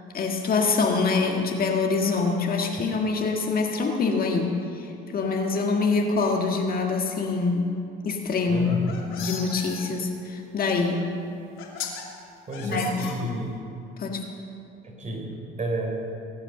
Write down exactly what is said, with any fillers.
é, situação, né, de Belo Horizonte. Eu acho que realmente deve ser mais tranquilo aí. Pelo menos eu não me recordo de nada assim extremo de notícias daí, Pois é, né? e Pode. é que, eh